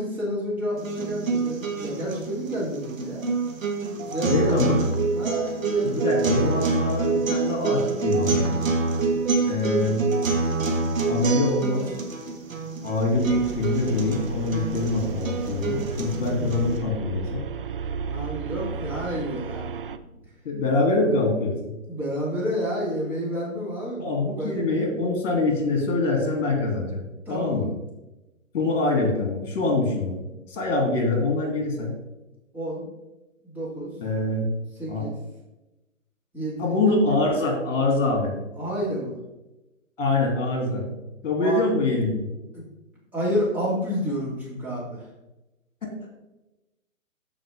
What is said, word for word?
Sen az önce aklına geldi mi? Gerçekten mi geldi dedik ya? Şey mi ama? Bir dakika. Bir tane ağaç değil. Eee... Ameli olmaz. Ağacı çok sevince değil. Ona yüklerim var. Çocuklar kazanır falan. Abi yok ya. Beraber mi kaldık yoksa? Berabere ya. Yemeği vermem abi. Ama bu kelimeyi on saniye içinde söylersen ben kazanacağım. Tamam, tamam mı? Bunu aile bir tane. Şu an düşün. Say abi geriden. Ondan geri say. on, dokuz, ee, sekiz, yedi. Ha buldum. Arıza. Arıza abi. Aynı mı? Aynen arıza. Kabul ediyor mu yeni? Hayır ampul diyorum çünkü abi.